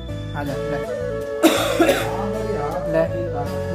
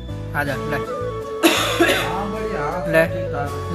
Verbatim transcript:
आ जा ले ले